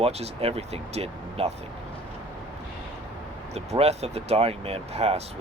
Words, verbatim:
watches everything, did nothing. The breath of the dying man passed